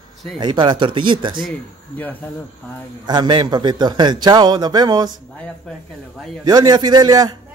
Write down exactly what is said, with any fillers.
Sí. Ahí para las tortillitas. Sí, Dios se los pague. Amén, papito. Chao, nos vemos. Vaya pues, que le vaya. Dios ni a Fidelia.